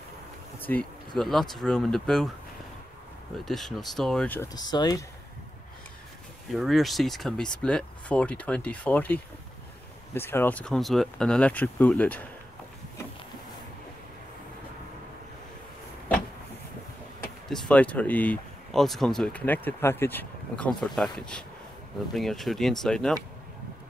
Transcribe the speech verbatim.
See, you've got lots of room in the boot with additional storage at the side. Your rear seats can be split forty twenty forty. This car also comes with an electric boot lid. This five thirty E also comes with a connected package and comfort package. I'll bring you through the inside now.